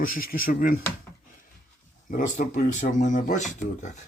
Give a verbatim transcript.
Трошечки, щоб він розтопився в мене, бачите, отак.